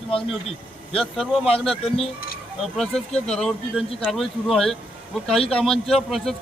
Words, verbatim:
मागणी होती, या सर्व मागण्या त्यांनी प्रशासकीय स्तरावरती त्यांची कारवाई सुरू आहे व काही कामांच्या प्रशासकीय